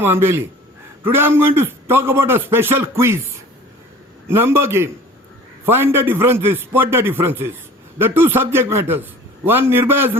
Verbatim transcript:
Ambeli. Today I am going to talk about a special quiz. Number game. Find the differences, spot the differences. The two subject matters. One, Nirbhaya's